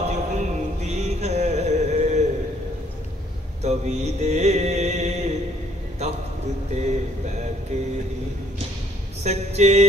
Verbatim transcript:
ਹੁੰਦੀ ਹੈ ਤਵੀ ਦੇ ਤਖਤ ਤੇ ਬਹਿ ਕੇ ਸੱਚੇ